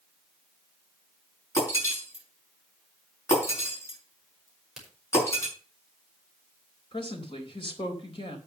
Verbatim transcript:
Presently he spoke again.